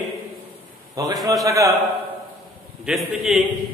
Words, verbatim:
vocational শাখা dress Peking